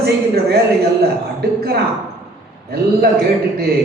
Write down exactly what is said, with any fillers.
செய்கின்ற வேலை அல்ல, அடுக்கிறான். எல்லாம் கேட்டுட்டு